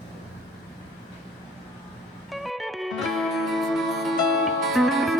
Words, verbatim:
(no speech)